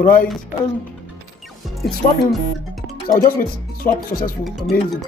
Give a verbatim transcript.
right, and it's swapping. So I'll just wait. Swap successful. Amazing.